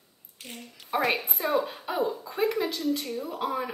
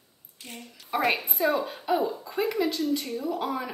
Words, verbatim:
Okay. All right, so, oh, quick mention too on